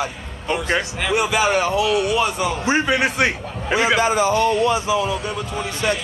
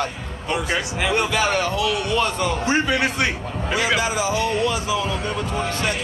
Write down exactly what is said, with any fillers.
Okay. We'll battle the whole war zone. We finna see. We'll battle the whole war zone on November twenty-second.